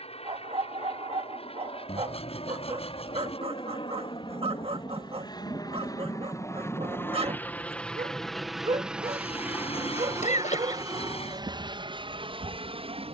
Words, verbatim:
(no speech)